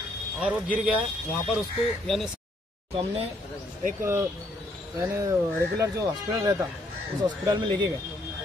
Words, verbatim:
और वो गिर गया। वहाँ पर उसको यानी हमने एक यानी रेगुलर जो हॉस्पिटल रहता उस हॉस्पिटल में लेके गए।